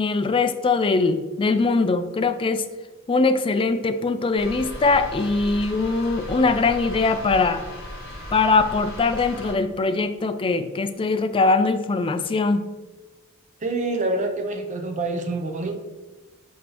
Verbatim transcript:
el resto del, del mundo. Creo que es un excelente punto de vista y un- una gran idea para, para aportar dentro del proyecto que, que estoy recabando información. Sí, la verdad que México es un país muy bonito.